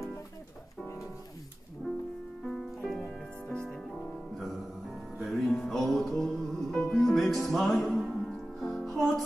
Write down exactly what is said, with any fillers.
The very thought of you makes my heart